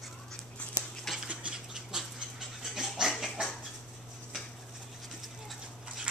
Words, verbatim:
(no speech)